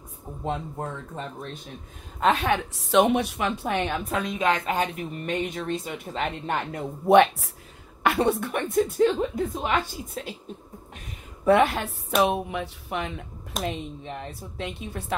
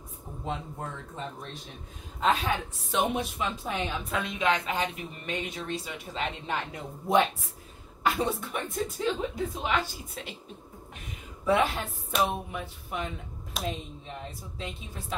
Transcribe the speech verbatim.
one word collaboration. I had so much fun playing. I'm telling you guys, I had to do major research because I did not know what I was going to do with this washi tape. But I had so much fun playing, you guys. So thank you for stopping.